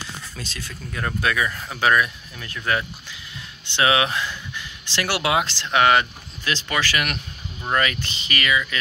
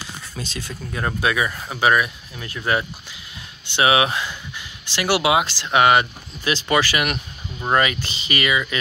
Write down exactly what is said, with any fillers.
Let me see if I can get a bigger, a better image of that. So single box, uh, this portion right here is